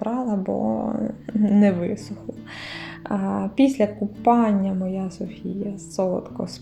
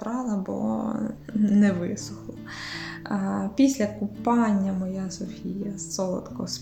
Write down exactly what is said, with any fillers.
прала, бо не висохло. Після купання моя Софія солодко спала.